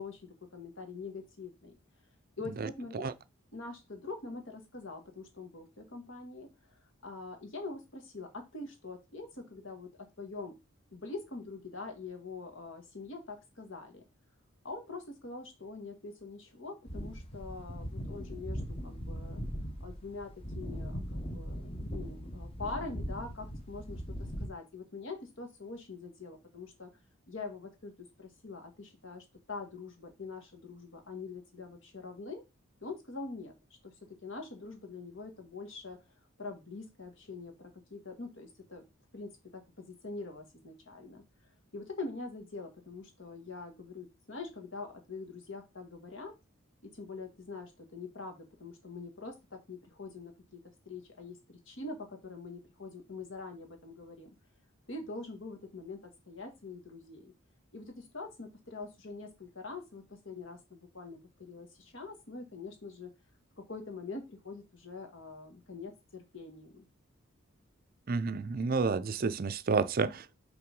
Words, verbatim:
очень такой комментарий негативный. И вот в Даже этот момент так? наш этот друг нам это рассказал, потому что он был в той компании. А, и я его спросила: а ты что ответил, когда вот о твоем близком друге, да, и его а, семье так сказали? А он просто сказал, что он не ответил ничего, потому что вот он же между как бы а, двумя такими как бы, ну, а, парами, да, как тут можно что-то сказать. И вот меня эта ситуация очень задела, потому что я его в открытую спросила: а ты считаешь, что та дружба и наша дружба, они для тебя вообще равны? И он сказал нет, что все-таки наша дружба для него это больше про близкое общение, про какие-то, ну, то есть это, в принципе, так и позиционировалось изначально. И вот это меня задело, потому что я говорю, знаешь, когда о твоих друзьях так говорят, и тем более ты знаешь, что это неправда, потому что мы не просто так не приходим на какие-то встречи, а есть причина, по которой мы не приходим, и мы заранее об этом говорим. Ты должен был в этот момент отстоять своих друзей. И вот эта ситуация, она повторялась уже несколько раз, и вот последний раз она буквально повторилась сейчас, ну и, конечно же, в какой-то момент приходит уже а, конец терпению. Мгм. Ну да, действительно, ситуация